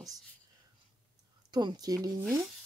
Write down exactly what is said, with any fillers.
тонкие линии.